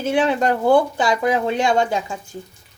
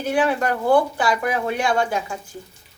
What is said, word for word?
দিলাম, এবার হোক, তারপরে হলে আবার দেখাচ্ছি।